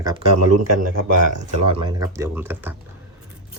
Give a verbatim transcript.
นะครับก็มาลุ้นกันนะครับว่าจะรอดไหมนะครับเดี๋ยวผมจะตัด